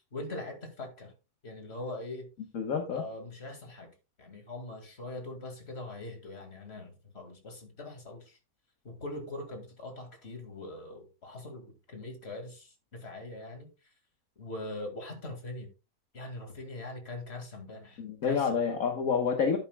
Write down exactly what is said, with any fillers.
وانت لعيبتك فكه، يعني اللي هو ايه، بالظبط اه. آه مش هيحصل حاجه يعني، هم شويه دول بس كده وهيهدوا يعني، هنعرف خالص، بس ده ما حصلش. وكل الكوره كانت بتتقطع كتير و- وحصل كميه كوارث دفاعيه يعني. و- وحتى رافينيا، يعني رافينيا يعني كان كارثه امبارح، ضيع كارثه. ضيع اه، هو هو تقريبا